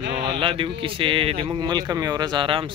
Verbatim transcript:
الله دې وکړي چې موږ ملک هم یو ورځ آرام